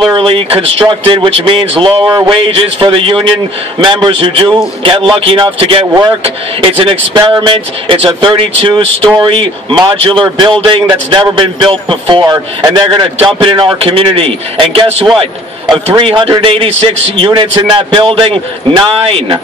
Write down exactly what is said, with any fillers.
similarly constructed, which means lower wages for the union members who do get lucky enough to get work. It's an experiment. It's a thirty-two story modular building that's never been built before, and they're going to dump it in our community. And guess what? Of three hundred eighty-six units in that building, nine